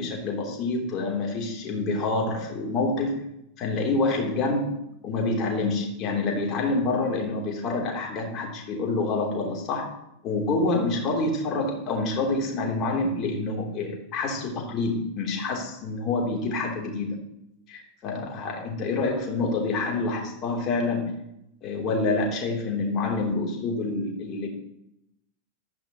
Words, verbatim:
بشكل بسيط، ما فيش انبهار في الموقف، فنلاقيه واخد جنب وما بيتعلمش، يعني لا بيتعلم بره لانه بيتفرج على حاجات ما حدش بيقول له غلط ولا الصح، وجوه مش راضي يتفرج او مش راضي يسمع للمعلم لانه حاسه تقليدي، مش حاسس ان هو بيجيب حاجه جديده. فانت ايه رايك في النقطه دي؟ هل لاحظتها فعلا ولا لا شايف ان المعلم باسلوب اللي